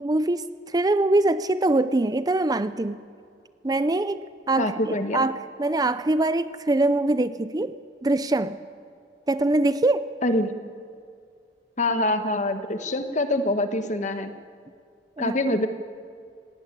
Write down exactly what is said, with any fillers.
Movies, thriller movies अच्छी तो होती हैं, ये तो मैं मानती हूँ। मैंने एक काफी आख, बढ़िया। आख, मैंने आखिरी बार एक थ्रिलर मूवी देखी थी, दृश्यम। क्या तुमने देखी है? अरे हाँ हाँ हाँ, दृश्यम का तो बहुत ही सुना है। काफी मजे